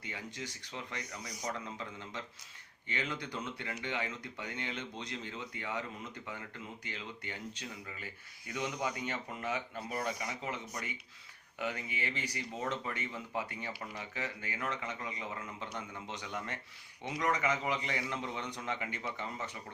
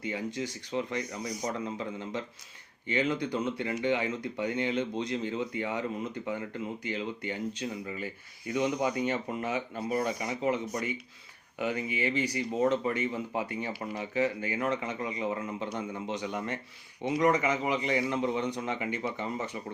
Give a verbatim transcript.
அஞ்சு six four five ரொம்ப important number. இந்த நம்பர் எழுநூற்றி தொண்ணூற்றி ரெண்டு ஐநூற்றி பதினேழு பூஜ்ஜியம் இருபத்தி ஆறு முந்நூற்றி பதினெட்டு நூற்றி எழுபத்தி அஞ்சு நண்பர்களே. இது வந்து பார்த்தீங்க அப்படின்னா நம்மளோட கணக்கு வழக்குப்படி, அதாவது இங்கே ஏபிசி போர்டுப்படி வந்து பார்த்தீங்க அப்படின்னாக்க இந்த என்னோட கணக்கு வழக்கில் வர நம்பர் தான் இந்த நம்பர்ஸ் எல்லாமே. உங்களோட கணக்கு வழக்கில் என்ன நம்பர் வரும்னு சொன்னால் கண்டிப்பாக கமெண்ட் பாக்ஸில்